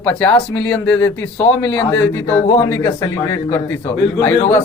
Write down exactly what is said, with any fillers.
पचास मिलियन दे देती, सौ मिलियन दे देती तो वो हमने के सेलिब्रेट करती। सो